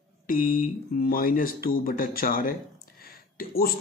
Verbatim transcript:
T minus दो बटा चार है। तो उस